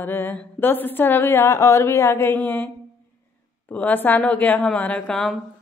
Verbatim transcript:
और दो सिस्टर अभी आ, और भी आ गई हैं, तो आसान हो गया हमारा काम।